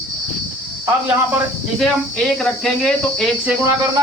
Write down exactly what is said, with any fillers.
अब यहाँ पर इसे हम एक रखेंगे तो एक से गुणा करना